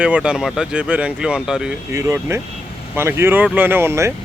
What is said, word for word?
Layout అనమాట, JB enclave అంటారు ఈ రోడ్ని. మనకి ఈ రోడ్లోనే ఉన్నాయి.